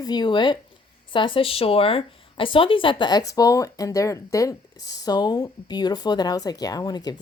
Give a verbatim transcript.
review it. So I said, sure. I saw these at the expo, and they're they're so beautiful that I was like, yeah, I want to give